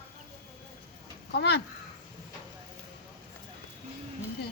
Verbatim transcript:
Come on.